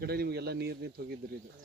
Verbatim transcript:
ಕಡೆ ನಿಮಗೆಲ್ಲ ನೀರು ನಿಂತು ಹೋಗಿದ್ರಿ ಇದು